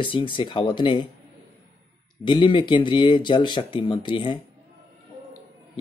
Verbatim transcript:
सिंह शेखावत ने दिल्ली में केंद्रीय जल शक्ति मंत्री हैं।